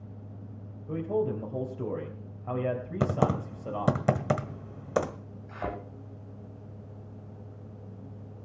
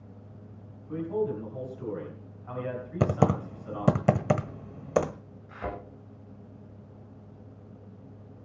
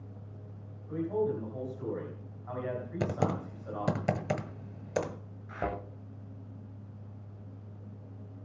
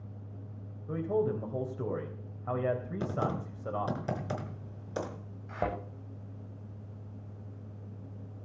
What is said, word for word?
So he told him the whole story, how he had three sons who set off with him.